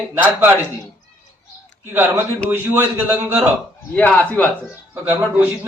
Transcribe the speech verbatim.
નાચ પાડી હતી કે ઘરમાં બી ડોશી હોય કે લગ્ન કરો. એ હાસી વાત છે, ઘરમાં ડોશી જ